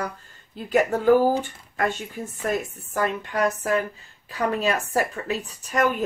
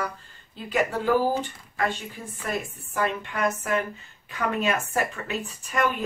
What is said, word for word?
You get the Lord, as you can see, it's the same person coming out separately to tell you